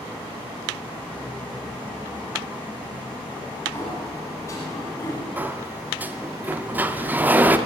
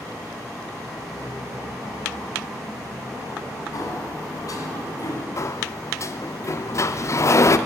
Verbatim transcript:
(no speech)